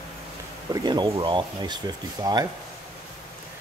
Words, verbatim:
But again, overall, nice fifty-five.